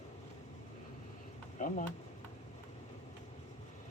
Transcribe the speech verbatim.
Come on.